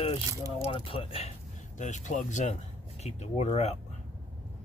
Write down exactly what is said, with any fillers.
You're going to want to put those plugs in to keep the water out.